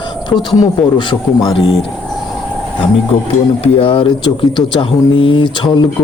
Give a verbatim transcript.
প্রথম পরশ কুমারীর। আমি গোপন পিয়ার চকিত চাহনি ছল